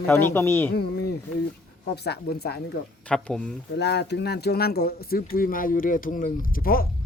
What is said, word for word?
แถวนี้ก็มีมีขอบสระบนสระนี่ก็ครับผมเวลาถึงนั้นช่วงนั้นก็ซื้อปุ๋ยมาอยู่เรือถุงหนึ่งเฉพาะ